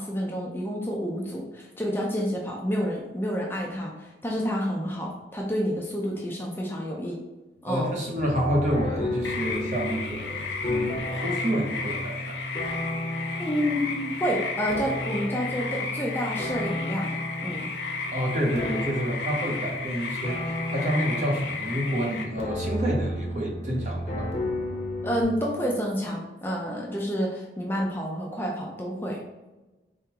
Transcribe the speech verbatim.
四分钟一共做五组，这个叫间歇跑，没有人没有人爱它，但是它很好，它对你的速度提升非常有益。嗯，它是不是还会对我的就是像那个嗯呼吸问题会有改善？嗯，会，呃，叫我们叫做最大摄引量。嗯。哦，对对对，就是它会改变一些，它叫那个叫什么？不管你呃心肺能力会增强，对吧？嗯，都会增强，呃，就是你慢跑和快跑都会。